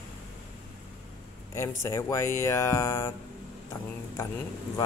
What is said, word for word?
Em sẽ quay uh, tận cảnh và